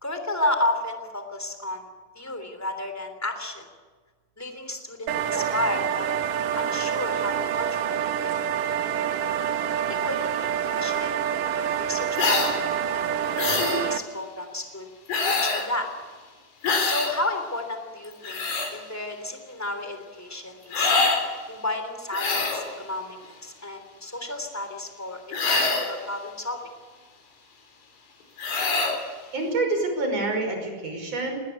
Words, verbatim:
Curricula often focus on theory rather than action, leaving students inspired but unsure how to contribute. Equally, teaching research guidance, these programs could teach that. So, how important do you think interdisciplinary education is, combining science, economics, and social studies for effective problem solving? Interdisciplinary education